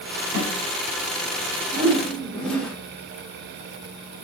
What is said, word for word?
(no speech)